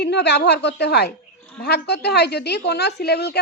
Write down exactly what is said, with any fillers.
চিহ্ন ব্যবহার করতে হয়, ভাগ করতে হয় যদি কোনো সিলেবলকে